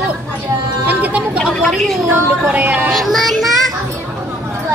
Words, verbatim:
Kan kita mau ke akuarium di Korea. Di mana?